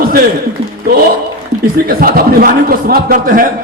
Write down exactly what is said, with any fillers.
तो इसी के साथ अपनी वाणी को समाप्त करते हैं।